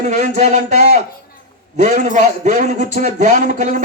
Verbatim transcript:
ఏం చేయాలంట? దేవుని దేవుని గురించిన ధ్యానం కలిగి